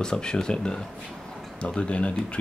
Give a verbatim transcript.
Sub shows that the Doctor Diana did